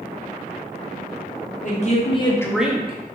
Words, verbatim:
And give me a drink.